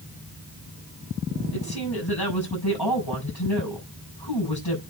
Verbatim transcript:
It seemed that that was what they all wanted to know. Who was De-